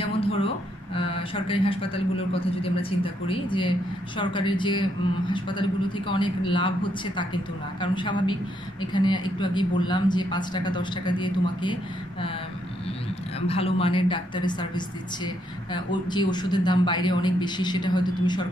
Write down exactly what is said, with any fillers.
যেমন ধরো সরকারি হাসপাতালগুলোর কথা যদি আমরা চিন্তা করি, যে সরকারের যে হাসপাতালগুলো থেকে অনেক লাভ হচ্ছে তা কিন্তু না, কারণ স্বাভাবিক এখানে একটু আগেই বললাম যে পাঁচ টাকা দশ টাকা দিয়ে তোমাকে ভালো মানের ডাক্তারের সার্ভিস দিচ্ছে, যে ওষুধের দাম বাইরে অনেক বেশি, সেটা হয়তো তুমি সরকার